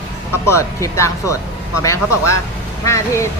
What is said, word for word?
เขาเปิดคลิปดังสุดหมอแบงค์เขาบอกว่าห้าที่